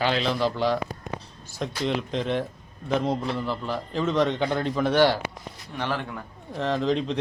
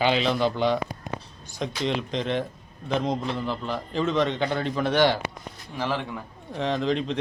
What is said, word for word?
காலையில் வந்தாப்புல, சக்திவேல் பேர் தருமபுரியில் வந்தாப்புல. எப்படி பாருங்க கட்டை ரெடி பண்ணுது, நல்லா இருக்குண்ணே. அந்த வெடிப்பு